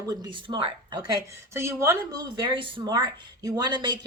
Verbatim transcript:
wouldn't be smart, okay? So you want to move very smart. You want to make